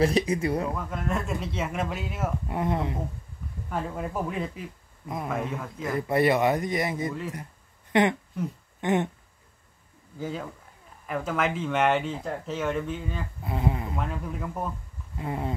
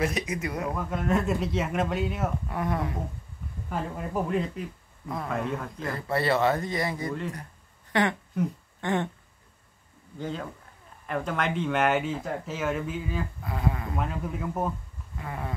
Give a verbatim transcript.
beli itu. Orang kena ada kerja kena beli ni kok. Kampung. Ada apa boleh tapi payah hati ah. Payah hati yang kita. Boleh. Dia dia macam madi madi tak saya ada beli ni. Mana tu beli kampung.